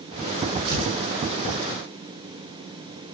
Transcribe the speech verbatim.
(no speech)